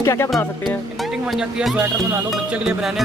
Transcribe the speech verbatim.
क्या क्या बना सकते हैं? मीटिंग बन जाती है, स्वेटर बना लो, बच्चे के लिए बनाने